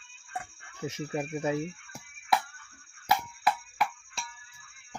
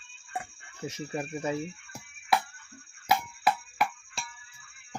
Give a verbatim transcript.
कशी करते ताई?